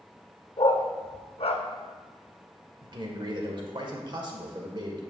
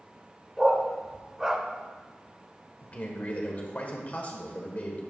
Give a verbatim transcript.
Do you agree that it was quite impossible for the babe to